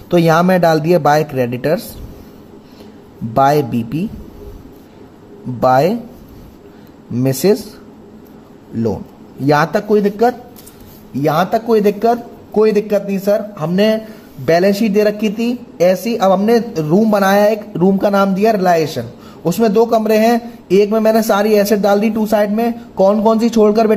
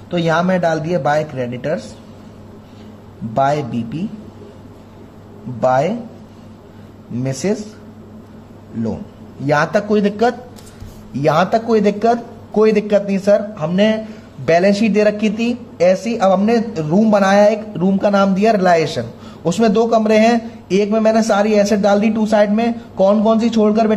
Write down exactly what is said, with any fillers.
तो यहां मैं डाल दिया by creditors, bye BP, by Mrs loan. यहां तक कोई दिक्कत? यहां तक कोई दिक्कत? कोई दिक्कत नहीं सर। हमने बैलेंस शीट दे रखी थी ऐसी, अब हमने रूम बनाया, एक रूम का नाम दिया रिलायेशन, उसमें दो कमरे हैं, एक में मैंने सारी एसेट डाल दी टू साइड में, कौन कौन सी छोड़कर